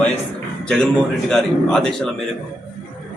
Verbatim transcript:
YS Jaganmohan Reddy గారి ఆదేశాల మేరకు